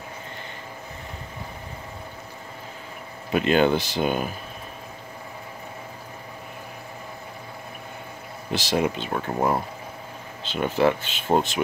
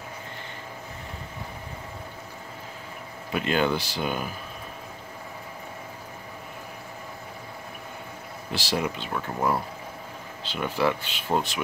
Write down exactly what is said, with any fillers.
But yeah, this uh, this setup is working well. So if that float switch